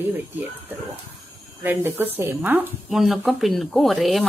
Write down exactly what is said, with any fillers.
வெட்டி எடுத்துருவோம். ரெண்டுக்கும் சேமா முன்னுக்கும் பின்னுக்கும் ஒரே